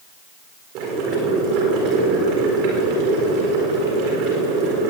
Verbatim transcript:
(no speech)